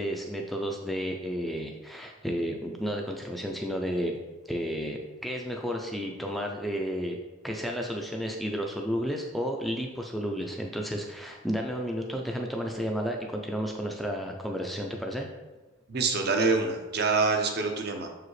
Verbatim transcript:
métodos de, eh, eh, no de conservación, sino de eh, qué es mejor si tomar, eh, que sean las soluciones hidrosolubles o liposolubles. Entonces, dame un minuto, déjame tomar esta llamada y continuamos con nuestra conversación, ¿te parece? Listo, dale de una. Ya espero tu llamada.